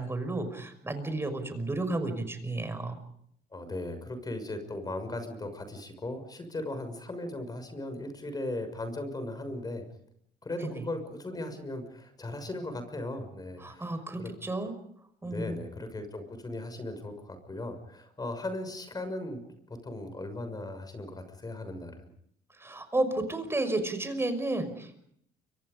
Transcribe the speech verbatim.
걸로 만들려고 좀 노력하고 있는 중이에요. 어 네. 그렇게 이제 또 마음가짐도 가지시고 실제로 한 삼 일 정도 하시면 일 주일에 반 정도는 하는데 그래도 네네. 그걸 꾸준히 하시면 잘하시는 것 같아요. 네. 아 그렇 그렇겠죠? 네네. 음. 그렇게 좀 꾸준히 하시면 좋을 것 같고요. 어 하는 시간은 보통 얼마나 하시는 것 같으세요? 하는 날은? 어 보통 때 이제 주중에는